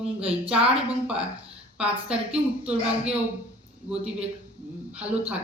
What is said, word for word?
চার এবং পাঁচ তারিখে উত্তরবঙ্গেও গতিবেগ ভালো থাকবে।